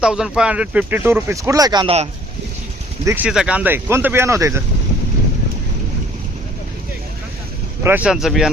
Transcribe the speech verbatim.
Thousand five hundred fifty to rupees. कुठला आहे कांदा? दीक्षीचा कांदा आहे. कोणतं बियाणं होतं याचं? प्रशांतचं बियाणं.